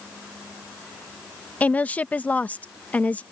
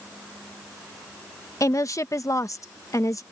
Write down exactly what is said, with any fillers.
Emil ship is lost and is